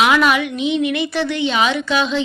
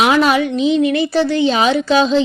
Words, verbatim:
ஆனால் நீ நினைத்தது யாருக்காக